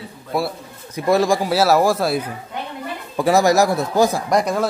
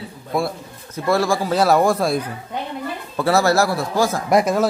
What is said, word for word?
Ponga, si puede, lo va a acompañar a la osa, dice. ¿Por qué no has bailado con tu esposa? Vaya, que no lo